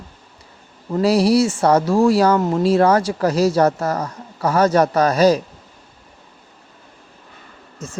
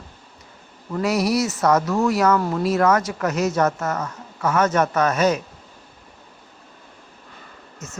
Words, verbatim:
उन्हें ही साधु या मुनिराज कहे जाता कहा जाता है।